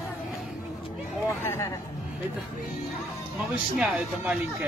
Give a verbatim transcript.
О, это малышня, это маленькая.